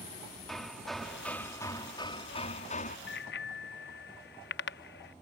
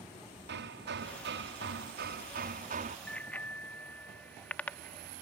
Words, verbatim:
(no speech)